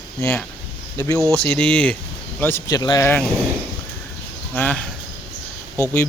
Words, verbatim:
เนี่ย ดับเบิลยู โอ ซี ดี หนึ่งร้อยสิบเจ็ดแรงนะหก วี